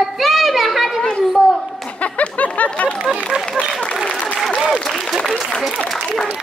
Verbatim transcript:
Deve hadi bimbo.